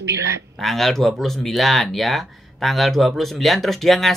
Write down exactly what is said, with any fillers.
sembilan. Tanggal dua puluh sembilan ya. Tanggal dua puluh sembilan terus dia ngasih